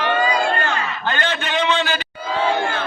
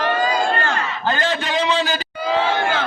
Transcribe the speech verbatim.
అయ్యా జగన్మోహన్ రెడ్డి